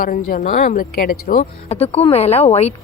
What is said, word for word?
வரைஞ்சோன்னா நம்மளுக்கு கிடைச்சிரும். அதுக்கும் மேலே ஒயிட்